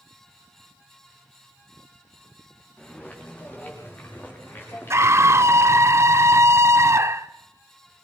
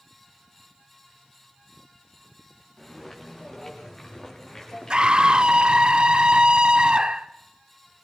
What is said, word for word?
(no speech)